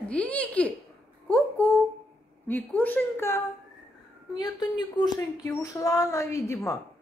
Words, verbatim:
Диники, ку-ку, Никушенька. Нету Никушеньки, ушла она, видимо.